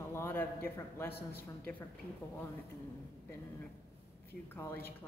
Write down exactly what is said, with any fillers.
A lot of different lessons from different people, and, and been a few college classes.